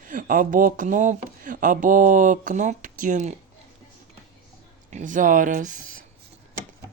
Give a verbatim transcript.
Або кноп... Або кнопки... Зараз...